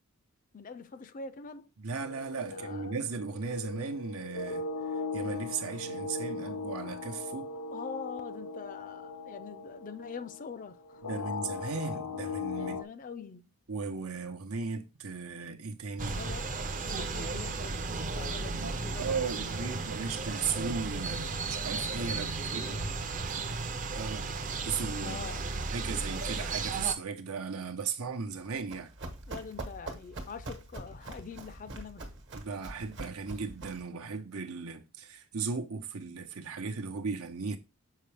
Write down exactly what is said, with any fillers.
من قبل فاضي شويه كمان. لا لا لا، كان منزل أغنية زمان، آه، يا ما نفسي أعيش إنسان قلبه على كفه. اه ده انت، يعني ده ده من ايام الثوره. ده من زمان، ده من ده من من زمان قوي. و- وأغنية آه، إيه تاني؟ اللي هي بتاعت بلاش اه، تنسوني. أغنية بلاش تنسوني، آه، مش عارف إيه، أنا بتقول اه اسمه اه حاجة زي كده، حاجة في السواق ده، أنا بسمعه من زمان يعني. لا ده انت يعني عاشق قديم لحد انا. بحب أغانيه جدا، وبحب ال- ذوقه في ال- في الحاجات اللي هو بيغنيها.